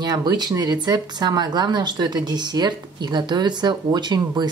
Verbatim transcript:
Необычный рецепт. Самое главное, что это десерт и готовится очень быстро.